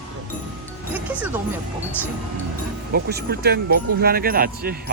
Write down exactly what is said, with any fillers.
패키지 너무 예뻐, 그치? 먹고 싶을 땐 먹고 후회하는 게 낫지.